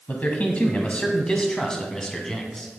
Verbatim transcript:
But there came to him a certain distrust of Mister Jenks.